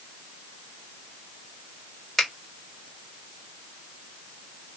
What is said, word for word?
(no speech)